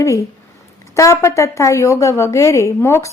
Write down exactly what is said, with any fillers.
તાપ તથા યોગ વગેરે મોક્ષ